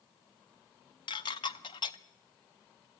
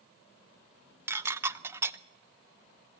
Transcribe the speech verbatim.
(no speech)